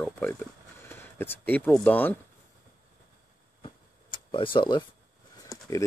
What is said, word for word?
piping. It's April Dawn by Sutliff.